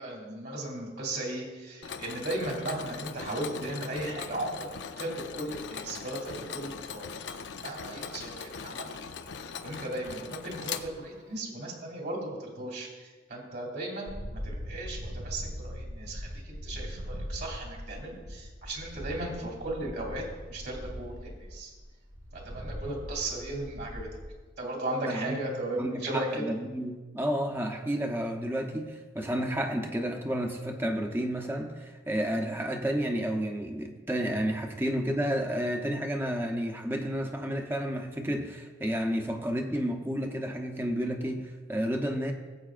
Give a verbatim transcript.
فمغزى من القصة إيه؟ إن دايمًا مهما أنت حاولت تعمل أي حاجة عمرك ما هتفقد كل الإثبات ولا كل الإقرار، مهما أي شيء أنت عملته، وأنت دايمًا ممكن ترضى برأي الناس وناس تانية برضه ما ترضاش، فأنت دايمًا ما تبقاش متمسك برأي الناس، خليك أنت شايف إن رأيك صح إنك تعمله، عشان أنت دايمًا في كل الأوقات مش هترضى بقول الناس. فأتمنى تكون القصة دي عجبتك. أنت برضه عندك أنا حاجة تقولها عندك شبه حق كده؟ إن آه، هاحكي لك أهو دلوقتي، بس عندك حق أنت كده يعتبر أنا استفدت عبرتين مثلًا، آآ ح تاني يعني أو يعني تاني يعني حاجتين وكده، آآ تاني حاجة أنا يعني حبيت إن أنا أسمعها منك فعلًا فكرة، يعني فكّرتني بمقولة كده، حاجة كان بيقول لك إيه، آآ رضا النا